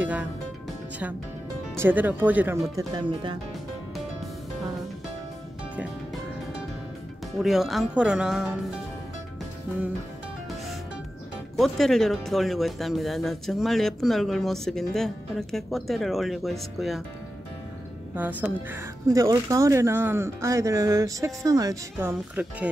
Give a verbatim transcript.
제가 참 제대로 보지를 못했답니다. 아, 우리 앙코르는 음, 꽃대를 이렇게 올리고 있답니다. 정말 예쁜 얼굴 모습인데 이렇게 꽃대를 올리고 있고요. 아, 근데 올 가을에는 아이들 색상을 지금 그렇게